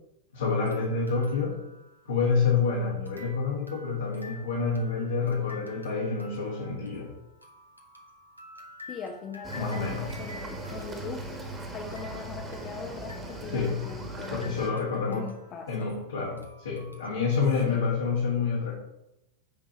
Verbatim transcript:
Soberantes de Tokio puede ser buena a nivel económico, pero también es buena a nivel de recorrer el país en un solo sentido. Sí, al final. Más o menos. Hay como personas que ya sí, porque solo recorremos en un, claro. Sí, a mí eso me, me parece una opción muy atractiva.